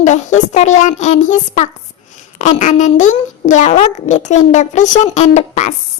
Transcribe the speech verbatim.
the historian and his facts, and unending dialogue between the present and the past.